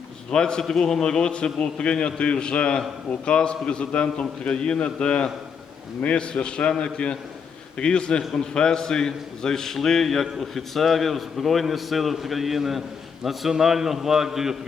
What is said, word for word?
У двадцять другому році був прийнятий вже указ президентом країни, де ми, священики різних конфесій, зайшли як офіцери в Збройні Сили України, Національну гвардію,